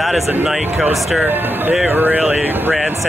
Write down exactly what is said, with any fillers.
That is a night coaster. It really ran